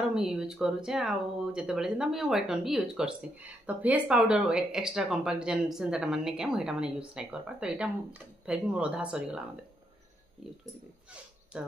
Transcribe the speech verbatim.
मैं यूज करूचे आते बेले जेनता मुझे व्हाइट टोन भी यूज करसी तो फेस पाउडर एक्स्ट्रा कंपैक्ट जेन सेंटा माने क्या मुझे यूज नहीं कर तो यहाँ फेस मोर अधा सरीगला यूज करी।